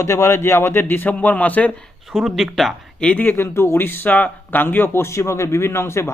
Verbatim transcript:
হতে পারে যে আমাদের ডিসেম্বর মাসের শুরুর দিকটা এই দিকে কিন্তু উড়িষ্যা, গাঙ্গেয় পশ্চিমবঙ্গের বিভিন্ন অংশে